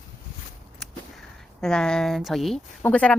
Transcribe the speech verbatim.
짜잔, 저희 몽골 사람